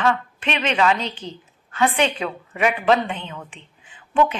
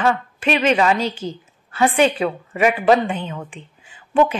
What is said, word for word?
हाँ, फिर भी रानी की हंसे क्यों रट बंद नहीं होती। वो